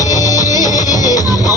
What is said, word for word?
(no speech)